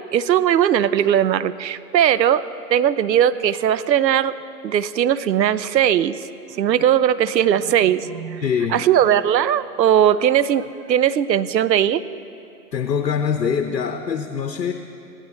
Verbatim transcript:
Estuvo muy buena la película de Marvel, pero tengo entendido que se va a estrenar Destino Final seis. Si no me equivoco, creo que sí es la seis. Sí. ¿Has ido a verla o tienes, in- tienes intención de ir? Tengo ganas de ir ya, pues no sé.